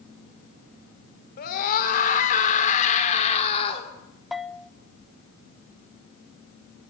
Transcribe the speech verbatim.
(no speech)